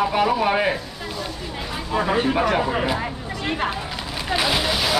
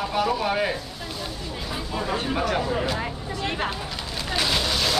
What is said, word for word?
阿爸拢话咧，我先把这回来。七吧。